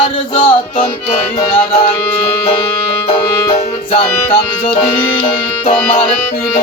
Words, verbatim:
আর যতন কইরা রাখি জানতাম যদি তোমার প্রিয়